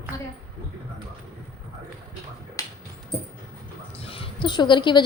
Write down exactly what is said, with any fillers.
तो शुगर की वजह